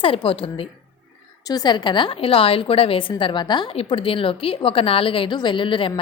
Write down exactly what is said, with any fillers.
సరిపోతుంది. చూసారు కదా, ఇలా ఆయిల్ కూడా వేసిన తర్వాత ఇప్పుడు దీనిలోకి ఒక నాలుగైదు వెల్లుల్లి రెమ్మ